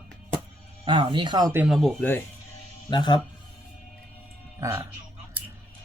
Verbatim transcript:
อ้าวนี่เข้าเต็มระบบเลยนะครับอ่า